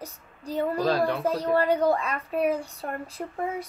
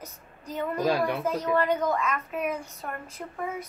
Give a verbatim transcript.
Do you only one that you want to go after the stormtroopers?